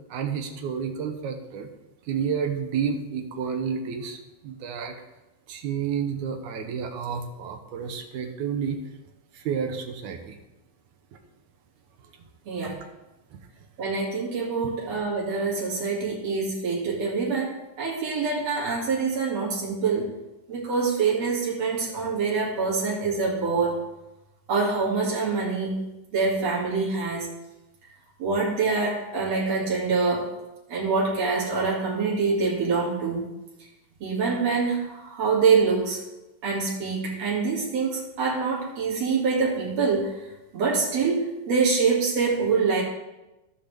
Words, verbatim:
and historical factors create deep inequalities that change the idea of a prospectively fair society. Yeah. When I think about uh, whether a society is fair to everyone, I feel that the answer is uh, not simple because fairness depends on where a person is uh, born or how much uh, money their family has, what they are uh, like a gender, and what caste or a community they belong to, even when how they looks and speak, and these things are not easy by the people, but still they shapes their whole life.